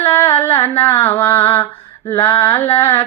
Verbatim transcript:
लाल नावा लाल